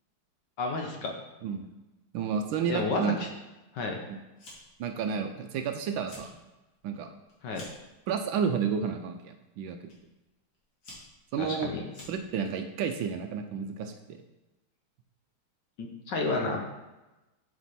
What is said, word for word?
あ、マジっすか。うん。でもまあ普通になんか、はい。なんかね、生活してたらさ、なんか、はい、プラスアルファで動かなあかんわけやん、留学って。その、それってなんか一回生でなかなか難しくて。一回はな、